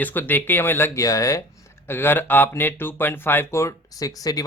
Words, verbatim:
इसको देख के हमें लग गया है, अगर आपने टू पॉइंट फाइव को सिक्स से